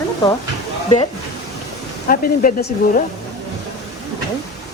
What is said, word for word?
Ano to? Bed? Happy ng bed na siguro? Okay.